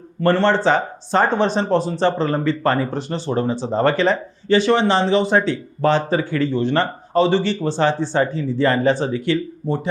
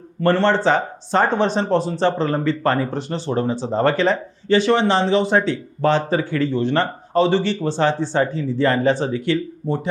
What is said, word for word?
मनमाडचा साठ वर्षांपासूनचा प्रलंबित पाणी प्रश्न सोडवण्याचा दावा केलाय। याशिवाय नांदगावसाठी बहात्तर खेडी योजना, औद्योगिक वसाहतीसाठी निधी आणल्याचा देखील मोठ्या